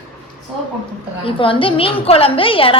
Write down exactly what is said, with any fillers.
இப்போ வந்து மீன் குழம்பு